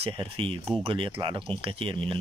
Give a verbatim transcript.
السحر في جوجل يطلع لكم كثير من